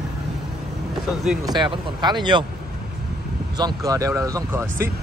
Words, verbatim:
Sơn zin của xe vẫn còn khá là nhiều. Gioăng cửa đều là gioăng cửa xịn.